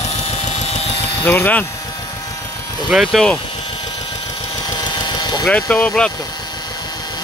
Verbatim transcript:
Dobar dan. Pogledajte ovo. Pogledajte ovo blato.